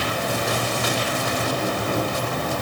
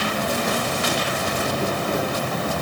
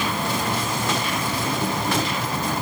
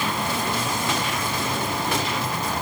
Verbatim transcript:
(no speech)